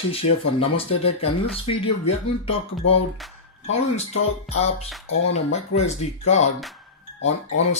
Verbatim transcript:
Here for Namaste Tech, and in this video we are going to talk about how to install apps on a micro S D card on Honor